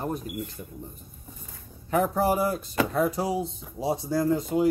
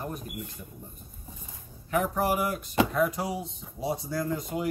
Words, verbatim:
I always get mixed up on those. Hair products or hair tools, lots of them this week.